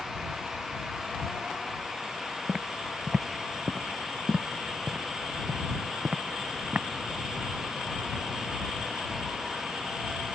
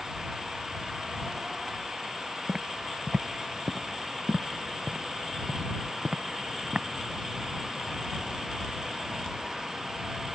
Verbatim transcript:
(no speech)